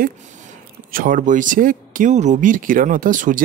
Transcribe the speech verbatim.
ঝড় বইছে, কেউ রবির কিরণ অর্থাৎ সূর্যের